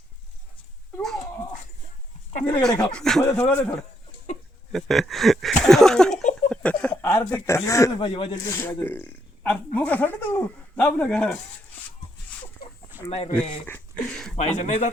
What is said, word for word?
अरे ते खाली वाजलं पाहिजे माझ्या. अरे मुका सोड तू दाब ना का. नाही रे पैसे नाही जात.